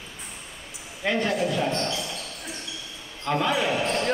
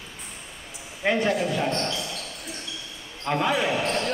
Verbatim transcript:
ten seconds shot. Amaro.